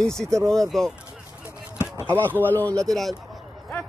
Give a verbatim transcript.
Insiste Roberto. Abajo, balón lateral.